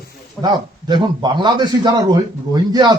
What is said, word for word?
না দেখুন, বাংলাদেশি যারা রোহিঙ্গা